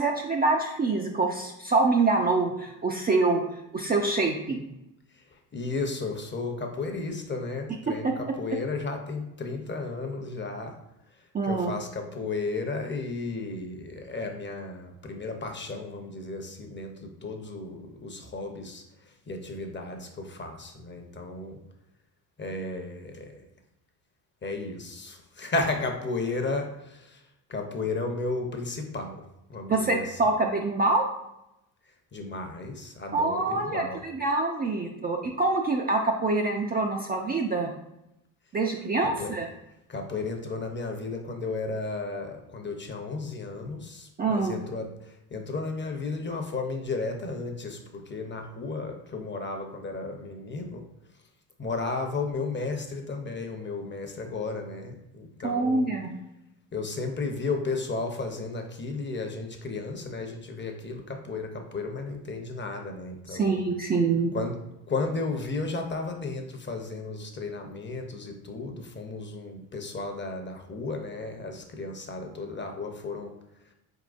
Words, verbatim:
atividade física, ou só me enganou o seu, o seu shape? Isso, eu sou capoeirista, né? Treino capoeira já tem trinta anos já que hum. eu faço capoeira e é a minha primeira paixão, vamos dizer assim, dentro de todos os hobbies e atividades que eu faço, né? Então, é, é isso. A capoeira, capoeira é o meu principal. Você toca berimbau? Demais, adoro. Olha, berimbau. Que legal, Vitor. E como que a capoeira entrou na sua vida? Desde criança? Capoeira, capoeira entrou na minha vida quando eu era, quando eu tinha onze anos, hum. mas entrou, entrou na minha vida de uma forma indireta antes, porque na rua que eu morava quando era menino, morava o meu mestre também, o meu mestre agora, né? Então, Olha. eu sempre via o pessoal fazendo aquilo e a gente criança, né? A gente vê aquilo, capoeira, capoeira, mas não entende nada, né? Então, sim, sim. Quando, quando eu vi, eu já estava dentro fazendo os treinamentos e tudo. Fomos um pessoal da, da rua, né? As criançadas todas da rua foram